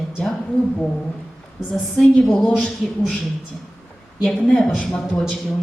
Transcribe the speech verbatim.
Дякую Богу за сині волошки у житті, як неба шматочки